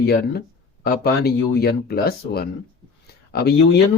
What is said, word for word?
N upon you N plus one. अब you N